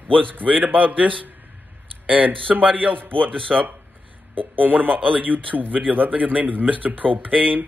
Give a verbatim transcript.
What's great about this, and somebody else brought this up on one of my other YouTube videos. I think his name is Mister Propane.